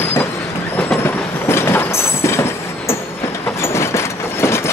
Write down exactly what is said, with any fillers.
(no speech)